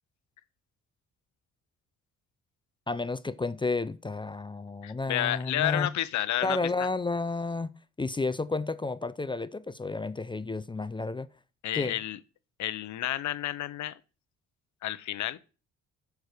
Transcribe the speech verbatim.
A menos que cuente el ta, Vea, na, le voy a dar una na, pista, le voy a dar ta, una la, la, pista. la. Y si eso cuenta como parte de la letra, pues obviamente Hey You es más larga Eh, que El, el na, na, na, na, na, al final.